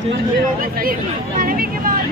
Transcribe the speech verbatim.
के बाद